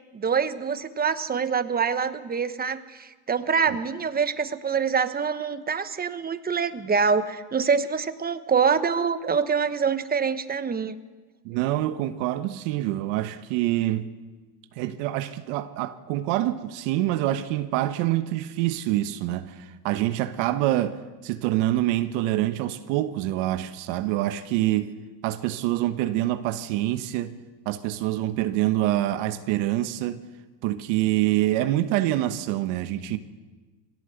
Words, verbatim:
dois, duas situações, lado A e lado B, sabe? Então, para mim, eu vejo que essa polarização ela não está sendo muito legal. Não sei se você concorda ou, ou tem uma visão diferente da minha. Não, eu concordo sim, Ju. Eu acho que é, eu acho que a- a- concordo sim, mas eu acho que em parte é muito difícil isso, né? A gente acaba se tornando meio intolerante aos poucos, eu acho, sabe? Eu acho que as pessoas vão perdendo a paciência, as pessoas vão perdendo a, a esperança, porque é muita alienação, né? A gente